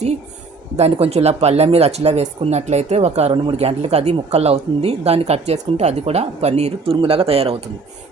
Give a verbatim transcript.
దాన్ని కొంచెం ఇలా పళ్ళ మీద అచ్చిలా వేసుకున్నట్లయితే ఒక రెండు మూడు గంటలకు అది ముక్కలు అవుతుంది. దాన్ని కట్ చేసుకుంటే అది కూడా పన్నీరు తురుములాగా తయారవుతుంది.